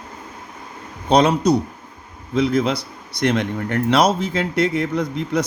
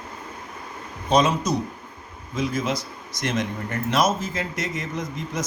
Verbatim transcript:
column two will give us same element, and now we can take a plus b plus